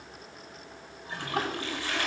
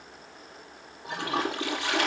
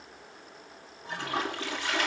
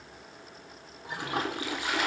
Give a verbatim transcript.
(no speech)